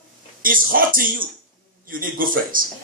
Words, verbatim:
is hurting you, you need good friends.